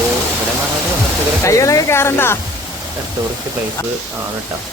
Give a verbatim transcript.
ഇവിടെ tourist place ആണ് കേട്ടോ.